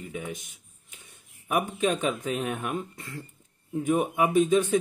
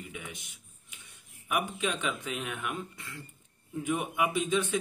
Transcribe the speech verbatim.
Dash. अब क्या करते हैं हम, जो अब इधर से